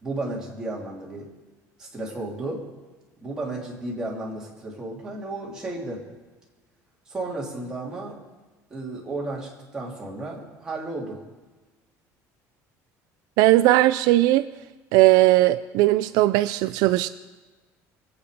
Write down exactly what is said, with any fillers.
Bu bana ciddi anlamda bir stres oldu. Bu bana ciddi bir anlamda stres oldu. Hani o şeydi. Sonrasında ama e, oradan çıktıktan sonra halloldu. Benzer şeyi e, benim işte o beş yıl çalıştığım